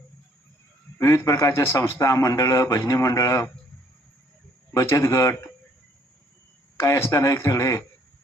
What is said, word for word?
विविध प्रकारच्या संस्था, मंडळं, भजनी मंडळं, बचत गट काय असताना सगळे